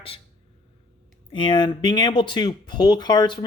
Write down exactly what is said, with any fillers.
and being able to pull cards from